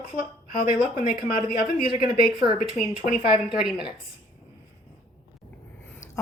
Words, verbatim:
how they look when they come out of the oven. These are going to bake for between twenty-five and thirty minutes.